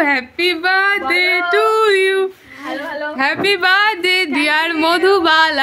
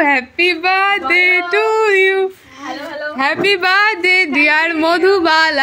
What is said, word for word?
Happy birthday to you. Happy birthday dear Madhubala.